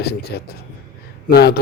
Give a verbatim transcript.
singkat. Nah,